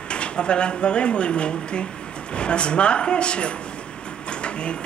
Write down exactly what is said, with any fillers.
אבל הגברים רימו אותי. אז מה הקשר?